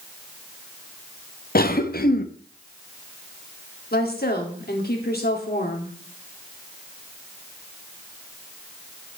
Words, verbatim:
Lie still and keep yourself warm.